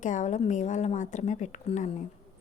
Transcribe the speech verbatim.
కేవలం మీ వాళ్ళు మాత్రమే పెట్టుకున్నాను నేను.